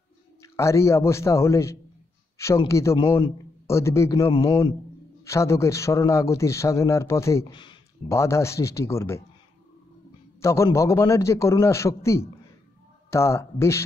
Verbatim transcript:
আর এই অবস্থা হলে শঙ্কিত মন, উদ্বিগ্ন মন সাধকের শরণাগতির সাধনার পথে বাধা সৃষ্টি করবে। তখন ভগবানের যে করুণা শক্তি তা বিশ্ব